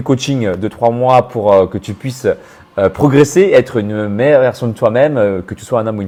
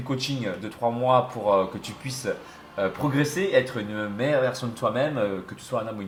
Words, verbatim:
coaching de trois mois pour euh, que tu puisses euh, progresser, être une meilleure version de toi-même, euh, que tu sois un homme ou une